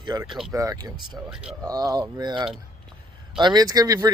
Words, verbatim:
You gotta come back and stuff. Oh man. I mean, it's gonna be pretty